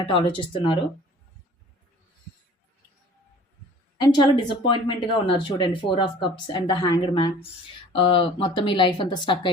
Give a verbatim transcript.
అన్నట్టు ఆలోచిస్తున్నారు. అండ్ చాలా డిసప్పాయింట్మెంట్గా ఉన్నారు చూడండి. Four of cups and the hanged man. మొత్తం ఈ లైఫ్ అంతా స్టక్